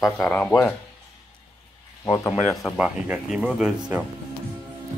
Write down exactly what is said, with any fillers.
pra caramba, olha. Olha o tamanho dessa barriga aqui, meu Deus do céu.